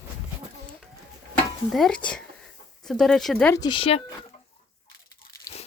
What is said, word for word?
Дерть. Це, до речі, дерть ще